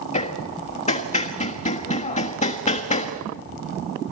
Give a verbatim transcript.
(no speech)